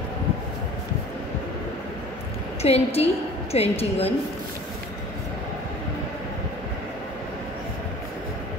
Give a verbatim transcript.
twenty, twenty-one,